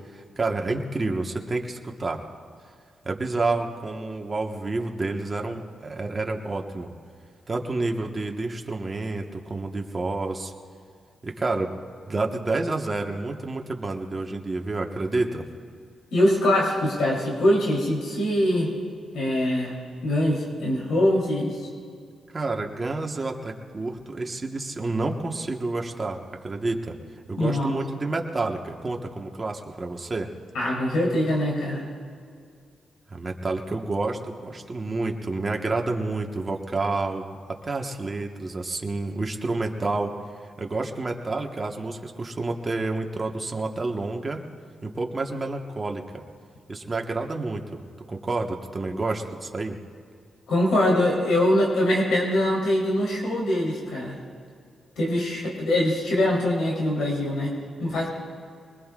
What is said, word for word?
Cara, é incrível, você tem que escutar. É bizarro como o ao vivo deles era, um- era, era ótimo. Tanto o nível de, de instrumento como de voz. E, cara, dá de dez a zero. Muita, muita banda de hoje em dia, viu? Acredita? E os clássicos, cara, você curte A C/D C, é, Guns N' Roses? Cara, Guns eu até curto. A C/D C eu não consigo gostar, acredita? Eu gosto muito Nossa. de Metallica. Conta como clássico pra você? Ah, com certeza, né, cara? A Metallica eu gosto, gosto muito, me agrada muito o vocal, até as letras, assim, o instrumental. Eu gosto que Metallica, as músicas costumam ter uma introdução até longa e um pouco mais melancólica. Isso me agrada muito. Tu concorda? Tu também gosta disso aí? Concordo, eu, eu me arrependo de não ter ido no show deles, cara. Teve, sh- eles tiveram um turnê aqui no Brasil, né? Não faz